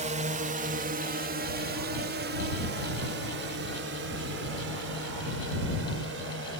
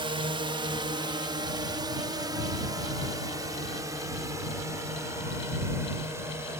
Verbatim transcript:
(no speech)